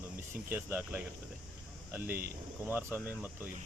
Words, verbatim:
Missing case ದಾಖಲಾಗಿರ್ತದೆ. ಅಲ್ಲಿ ಕುಮಾರಸ್ವಾಮಿ ಮತ್ತು